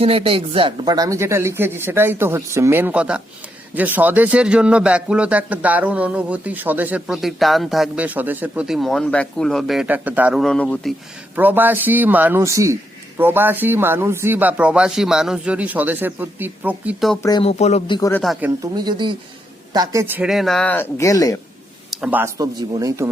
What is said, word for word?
এটা exact, but আমি যেটা লিখেছি সেটাই তো হচ্ছে মেন কথা, যে স্বদেশের জন্য ব্যাকুলতা একটা দারুণ অনুভূতি, স্বদেশের প্রতি টান থাকবে, স্বদেশের প্রতি মন ব্যাকুল হবে, এটা একটা দারুণ অনুভূতি। প্রবাসী মানুষই প্রবাসী মানুষই বা প্রবাসী মানুষ যদি স্বদেশের প্রতি প্রকৃত প্রেম উপলব্ধি করে থাকেন, তুমি যদি তাকে ছেড়ে না গেলে বাস্তব জীবনেই তুমি